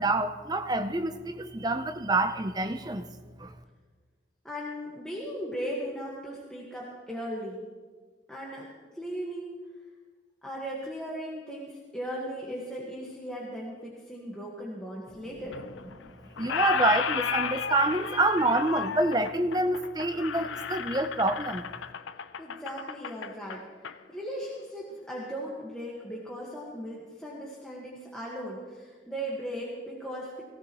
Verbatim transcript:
doubt, not every mistake is done with bad intentions. And being brave enough to speak up early and cleaning or uh, clearing things early is uh, easier than fixing broken bonds later. You are right, misunderstandings are normal, but letting them stay in them is the real problem. Exactly, you're right. Relationships uh, don't break because of misunderstandings alone. They break because